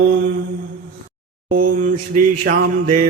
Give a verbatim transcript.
Om Om Shri Shyam Dev